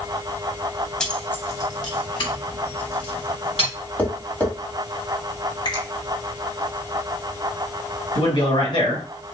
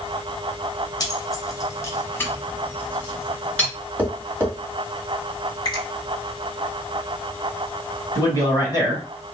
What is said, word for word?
It wouldn't be able to write there.